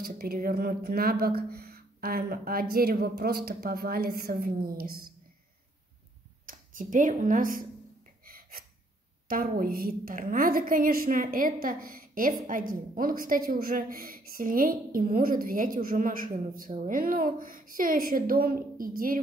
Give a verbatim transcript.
перевернуть на бок, а, а дерево просто повалится вниз. Теперь у нас второй вид торнадо, конечно, это эф один. Он, кстати, уже сильнее и может взять уже машину целую, но все еще дом и дерево